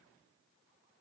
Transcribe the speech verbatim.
(no speech)